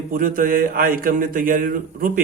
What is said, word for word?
પૂરી આ એકમની તૈયારી રૂપે